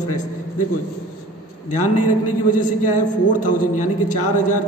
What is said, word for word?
friends देखो ध्यान नहीं रखने की वजह से क्या है फोर थाउजेंड यानी कि चार हज़ार